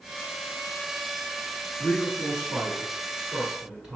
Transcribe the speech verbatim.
Real force fighters start at a time.